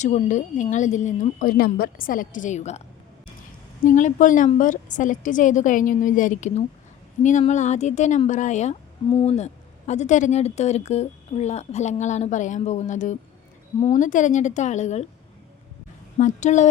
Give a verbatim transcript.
ുകൊണ്ട് നിങ്ങൾ ഇതിൽ നിന്നും ഒരു നമ്പർ സെലക്ട് ചെയ്യുക. നിങ്ങളിപ്പോൾ നമ്പർ സെലക്ട് ചെയ്തു കഴിഞ്ഞു എന്ന് വിചാരിക്കുന്നു. ഇനി നമ്മൾ ആദ്യത്തെ നമ്പറായ മൂന്ന് അത് തിരഞ്ഞെടുത്തവർക്ക് ഉള്ള ഫലങ്ങളാണ് പറയാൻ പോകുന്നത്. മൂന്ന് തിരഞ്ഞെടുത്ത ആളുകൾ മറ്റുള്ളവർ